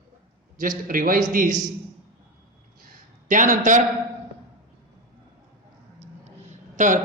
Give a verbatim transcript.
Just revise दिस. त्यानंतर तर